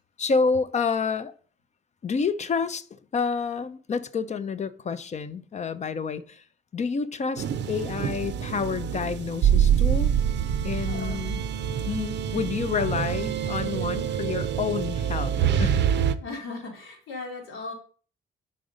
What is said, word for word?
So, uh, do you trust? Uh, let's go to another question. Uh, by the way, do you trust A I powered diagnosis tool? And mm, would you rely on one for your own health? Yeah, that's all